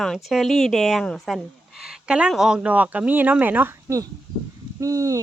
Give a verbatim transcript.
เชอรี่แดงสั่นกำลังออกดอกก็มีเนาะแม่เนาะนี่นี่